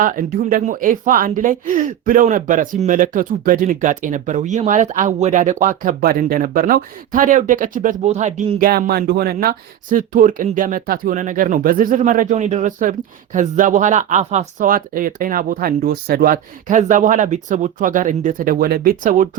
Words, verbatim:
እንዲሁም ደግሞ ኤፋ አንድ ላይ ብለው ነበረ ሲመለከቱ በድንጋጤ የነበረው። ይህ ማለት አወዳደቋ ከባድ እንደነበር ነው። ታዲያ የወደቀችበት ቦታ ድንጋያማ እንደሆነና ስትወርቅ እንደመታት የሆነ ነገር ነው በዝርዝር መረጃውን የደረሰብኝ። ከዛ በኋላ አፋፍሰዋት የጤና ቦታ እንደወሰዷት፣ ከዛ በኋላ ቤተሰቦቿ ጋር እንደተደወለ ቤተሰቦቿ